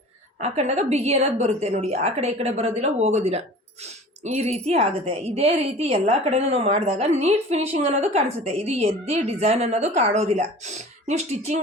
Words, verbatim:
ಹಾಕೊಂಡಾಗ ಬಿಗಿ ಅನ್ನೋದು ಬರುತ್ತೆ ನೋಡಿ. ಆ ಕಡೆ ಈ ಕಡೆ ಬರೋದಿಲ್ಲ, ಹೋಗೋದಿಲ್ಲ, ಈ ರೀತಿ ಆಗುತ್ತೆ. ಇದೇ ರೀತಿ ಎಲ್ಲ ಕಡೆನೂ ನಾವು ಮಾಡಿದಾಗ ನೀಟ್ ಫಿನಿಶಿಂಗ್ ಅನ್ನೋದು ಕಾಣಿಸುತ್ತೆ. ಇದು ಎದ್ದಿ ಡಿಸೈನ್ ಅನ್ನೋದು ಕಾಣೋದಿಲ್ಲ. ನೀವು ಸ್ಟಿಚಿಂಗ್